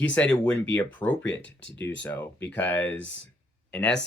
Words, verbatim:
he said it wouldn't be appropriate to do so because, in essence,